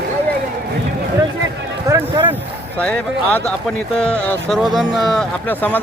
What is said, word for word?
साहेब आज आपण इथं सर्वजण आपल्या समाज